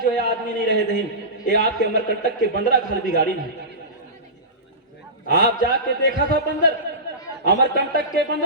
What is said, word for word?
जो है आदमी नहीं रहे नहीं, ये आपके अमरकंटक के बंदरा घर बिगाड़ी नहीं। आप जाके देखा था बंदर, अमरकंटक के बंदर